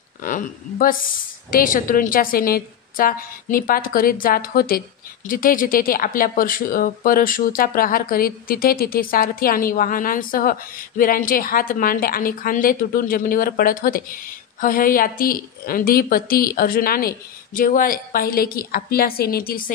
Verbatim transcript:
बस ते शत्रूंच्या सेनेचा निपात करीत जात होते. जिथे जिथे ते आपल्या परशु परशूचा प्रहार करीत तिथे तिथे सारथी आणि वाहनांसह वीरांचे हात, मांडे आणि खांदे तुटून जमिनीवर पडत होते. हययाती धीपती अर्जुनाने जेव्हा पाहिले की आपल्या सेनेतील